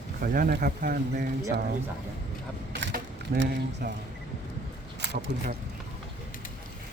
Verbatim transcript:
ขออนุญาตนะครับท่านหนึ่งสองหนึ่งสองขอบคุณครับ